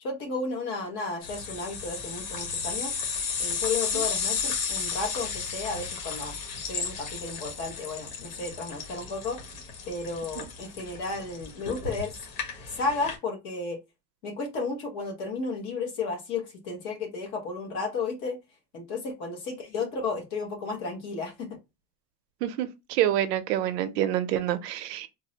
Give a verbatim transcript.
Yo tengo una, una, nada, ya es un hábito de hace muchos, muchos años. Eh, yo leo todas las noches, un rato, aunque sea, a veces cuando estoy en un capítulo importante, bueno, no sé, trasnochar un poco, pero en general me gusta leer sagas porque me cuesta mucho cuando termino un libro ese vacío existencial que te deja por un rato, ¿viste? Entonces cuando sé que hay otro, estoy un poco más tranquila. Qué bueno, qué bueno, entiendo, entiendo.